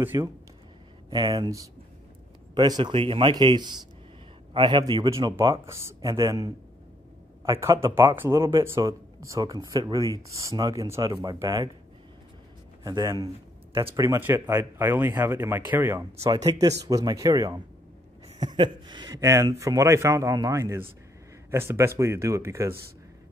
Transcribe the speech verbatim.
with you. And basically, in my case, I have the original box, and then I cut the box a little bit so so it can fit really snug inside of my bag. And then that's pretty much it. I, I only have it in my carry-on. So I take this with my carry-on. And from what I found online is that's the best way to do it, because